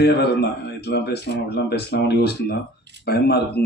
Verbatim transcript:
இருந்தான் இதெல்லாம் பேசலாம் அப்படிலாம் பேசலாம்னு யோசிச்சிருந்தான் பயமாக இருக்குங்க.